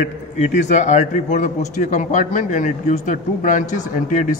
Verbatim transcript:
It is the artery for the posterior compartment and it gives the two branches, anterior